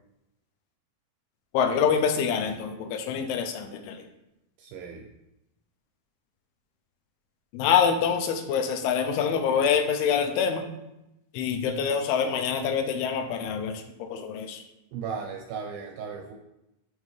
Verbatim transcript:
Bueno, yo lo voy a investigar entonces, porque suena interesante en realidad. Sí. Nada, entonces, pues estaremos hablando, pues voy a investigar el tema y yo te dejo saber, mañana tal vez te llama para ver un poco sobre eso. Vale, está bien, está bien.